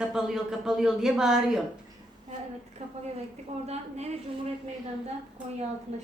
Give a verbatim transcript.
Kapalı yol, kapalı yol diye bağırıyor. Evet, kapalı yol ektik. Oradan nereye? Cumhuriyet Meydanı'ndan Konya altına